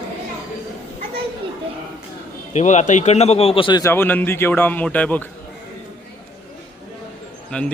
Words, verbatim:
हे बघ आता इकडनं बघ बाबू कसं दिसतं. अहो नंदी केवढा मोठा आहे बघ. नंदी